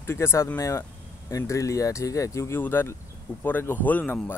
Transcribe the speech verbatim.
के साथ मैं एंट्री लिया, ठीक है, क्योंकि उधर ऊपर एक होल नंबर